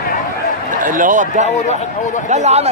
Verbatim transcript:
اللي هو بتاع اول واحد اول واحد ده اللي عمل